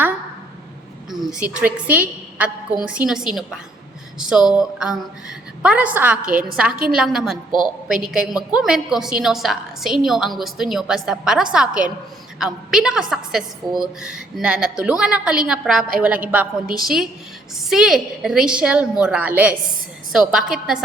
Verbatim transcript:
si Trixie at kung sino-sino pa. So, ang para sa akin, sa akin lang naman po, pwede kayong mag-comment kung sino sa, sa inyo ang gusto nyo. Basta para sa akin, ang pinaka-successful na natulungan ng Kalinga Prab ay walang iba kundi si, si Rachel Morales. So, bakit nasa